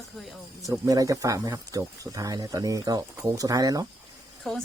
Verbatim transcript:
เคยเอาสรุปมีอะไรจะฝากไหมครับจบสุดท้ายแล้วตอนนี้ก็โค้งสุดท้ายแล้วเนาะ